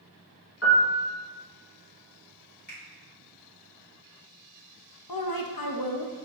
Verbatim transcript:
All right, I will.